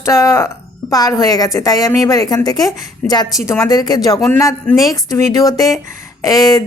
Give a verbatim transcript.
দশটা পার হয়ে গেছে, তাই আমি এবার এখান থেকে যাচ্ছি। তোমাদেরকে জগন্নাথ নেক্সট ভিডিওতে